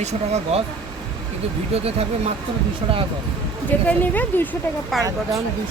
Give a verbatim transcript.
দুশো টাকা গজ, কিন্তু ভিডিওতে থাকবে মাত্র দুশো টাকা গজ। যেটা নেবে দুশো টাকা পার গজ।